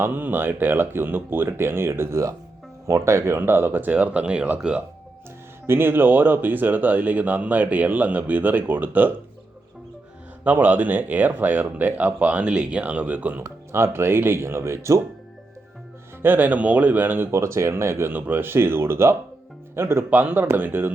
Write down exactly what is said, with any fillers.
നന്നായിട്ട് ഇളക്കി ഒന്ന് പുരട്ടി അങ്ങ് എടുക്കുക. മുട്ടയൊക്കെ ഉണ്ട്, അതൊക്കെ ചേർത്ത് അങ്ങ് ഇളക്കുക. പിന്നെ ഇതിൽ ഓരോ പീസ് എടുത്ത് അതിലേക്ക് നന്നായിട്ട് എള്ള അങ്ങ് വിതറി കൊടുത്ത് നമ്മൾ അതിനെ എയർ ഫ്രയറിൻ്റെ ആ പാനിലേക്ക് അങ്ങ് വെക്കുന്നു. ആ ട്രേയിലേക്ക് അങ്ങ് വെച്ചു. എന്നിട്ട് അതിൻ്റെ മുകളിൽ വേണമെങ്കിൽ കുറച്ച് എണ്ണയൊക്കെ ഒന്ന് ബ്രഷ് ചെയ്ത് കൊടുക്കാം. എന്നിട്ടൊരു പന്ത്രണ്ട് മിനിറ്റ് ഒരു